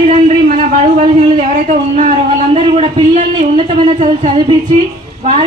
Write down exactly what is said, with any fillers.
తండ్రి మన బడుగు బలహీనులు ఎవరైతే ఉన్నారో వాళ్ళందరూ కూడా పిల్లల్ని ఉన్నతమైన చదువు చదివించి వారి